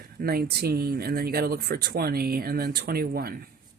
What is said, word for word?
nineteen, and then you got to look for twenty, and then twenty-one.